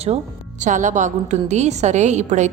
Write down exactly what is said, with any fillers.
చాలా బాగుంటుంది. సరే ఇప్పుడైతే